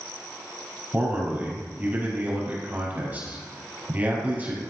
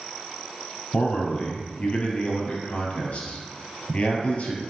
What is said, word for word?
Formerly, even in the Olympic contests, the athletes who